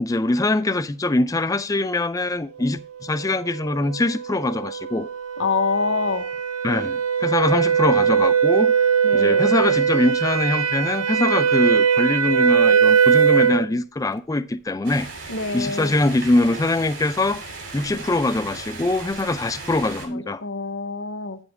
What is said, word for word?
이제 우리 사장님께서 직접 임차를 하시면은 이십사 시간 기준으로는 칠십 퍼센트 가져가시고, 어. 네, 회사가 삼십 퍼센트 가져가고, 네. 이제 회사가 직접 임차하는 형태는 회사가 그 권리금이나 이런 보증금에 대한 리스크를 안고 있기 때문에 네. 이십사 시간 기준으로 사장님께서 육십 퍼센트 가져가시고 회사가 사십 퍼센트 가져갑니다. 어.